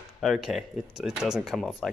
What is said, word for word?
Okay, it, it doesn't come off like